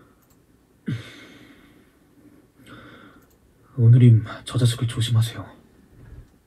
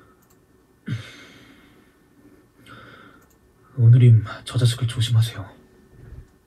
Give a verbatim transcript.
오늘임 저 자식을 조심하세요.